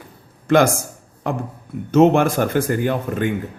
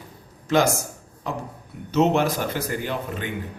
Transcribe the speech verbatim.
plus अब दो बार surface area of ring